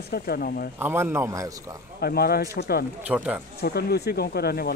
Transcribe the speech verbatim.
इसका क्या नाम है? अमन नाम है उसका। और मारा है छोटन। छोटन छोटन भी उसी गांव का रहने वाला।